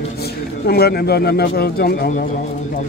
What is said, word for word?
I'm going to